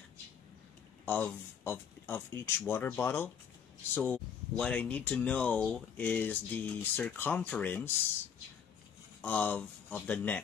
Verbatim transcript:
of of of each water bottle. So what I need to know is the circumference of of the neck.